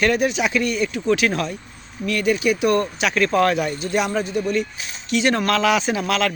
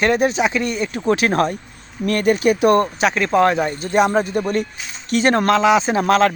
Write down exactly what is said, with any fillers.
ছেলেদের চাকরি একটু কঠিন হয়, মেয়েদেরকে তো চাকরি পাওয়া যায়। যদি আমরা যদি বলি কি যেন মালা আছে না, মালার